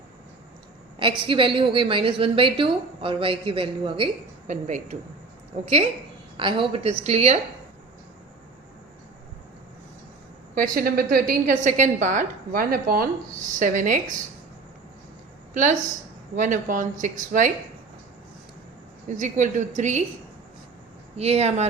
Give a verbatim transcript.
x की value हो गई माइनस वन बाई टू और y की वैल्यू आ गई one by two. Okay, I hope it is clear. Question number thirteen का second part, one upon seven x plus one upon six Y is equal to three. ये है हमारा